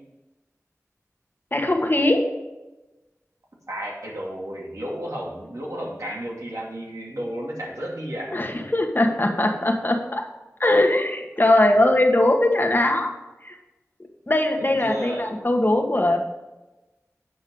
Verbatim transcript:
Lại không khí. Sai rồi, lỗ hổng, lỗ hổng càng nhiều thì làm gì đồ nó chả rớt đi à. Trời ơi, đố cái trả đáo. Đây đây là đây là câu đố của